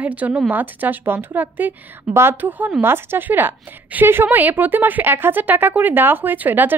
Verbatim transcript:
এর জন্য মাছ চাষ বন্ধ রাখতে বাধ্য হন মাছ চাষিরা। সেই সময়ে প্রতি মাসে এক হাজার টাকা করে দেওয়া হয়েছে রাজ্যের